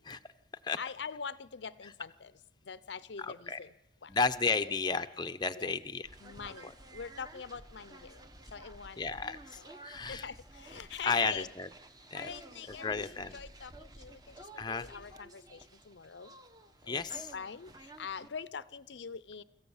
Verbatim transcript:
I I wanted to get incentives. That's actually the Okay. reason why. That's the idea, actually. That's the idea. Money. We're talking about money here. So I want Yes. right. I Anyway, understand. all Yes. right, Nick, That's I really really understand. enjoyed talking to you. We just Uh huh. continue our conversation tomorrow. If that's Yes. fine. Uh, great talking to you in